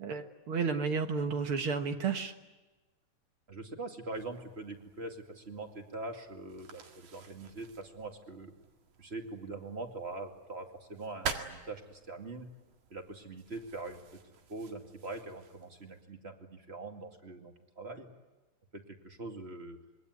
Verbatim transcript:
Heu, ouais, la manière dont dont je gère mes tâches? Je sais pas si par exemple tu peux découper assez facilement tes tâches, heu, bah, pour les organiser de façon à ce que tu sais qu'au bout d'un moment tu auras tu auras forcément un une tâche qui se termine et la possibilité de faire une petite pause, un petit break avant de commencer une activité un peu différente dans ce que dans ton travail. Ça peut être quelque chose, heu,